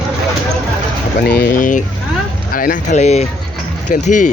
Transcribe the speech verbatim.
วันนี้อะไรนะทะเลเคลื่อนที่